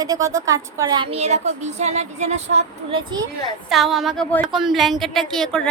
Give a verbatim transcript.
কত কাজ করে। আমি এরকম বিছানা টিছানা সব তুলেছি, তাও আমাকে বললাম ব্ল্যাঙ্কেটটা কে করে